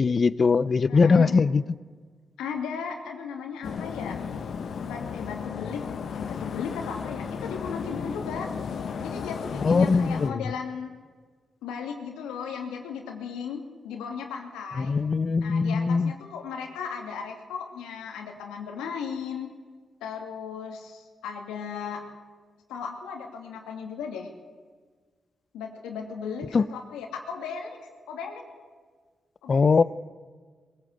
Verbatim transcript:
gitu. Di Jogja ada nggak sih kayak gitu? Ada, aduh namanya apa ya? Bat, eh, batu belik, batu belik atau apa ya? Itu di Gunung Kidul juga. Jadi dia tuh Oh, bikin kayak modelan balik gitu loh, yang dia tuh di tebing, di bawahnya pantai. Nah, di atasnya hmm, tuh mereka ada restonya, ada taman bermain, terus ada, setahu aku ada penginapannya juga deh. Batu eh, batu belik itu. atau apa ya? Ah, Obelix, Obelix, Obelix. oh